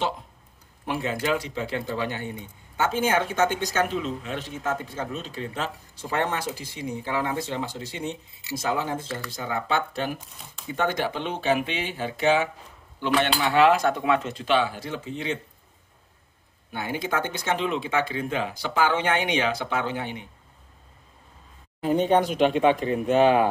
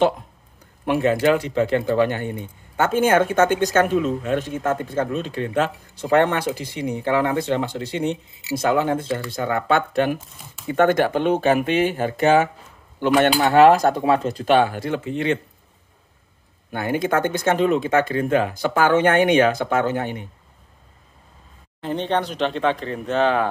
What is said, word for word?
tok mengganjal di bagian bawahnya ini. Tapi ini harus kita tipiskan dulu, harus kita tipiskan dulu di gerinda supaya masuk di sini. Kalau nanti sudah masuk di sini, insya Allah nanti sudah bisa rapat dan kita tidak perlu ganti harga lumayan mahal satu koma dua juta, jadi lebih irit. Nah ini kita tipiskan dulu, kita gerinda separuhnya ini ya, separuhnya ini. Ini kan sudah kita gerinda.